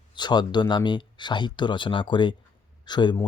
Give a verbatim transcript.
ছদ্মনামে সাহিত্য রচনা করে সৈয়দ